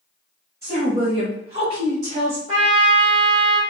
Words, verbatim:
Sir William, how can you tell